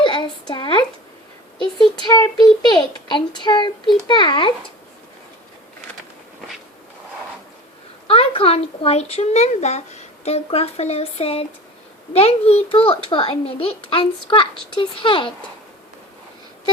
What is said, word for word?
Tell us, Dad. Is he terribly big and terribly bad? I can't quite remember, the Gruffalo said. Then he thought for a minute and scratched his head.